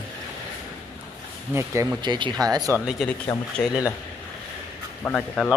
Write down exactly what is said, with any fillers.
nhẹ chạy một chạy chỉ hai sòn lên cho đi khéo một chạy lên là bắt đầu là